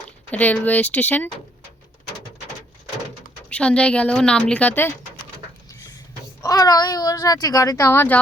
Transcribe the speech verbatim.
Railway station. Sanjay গেল নাম লেখাতে আর আমি বসে আছি গাড়িতে। আমার